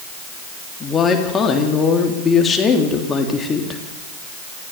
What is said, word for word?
Why pine or be ashamed of my defeat?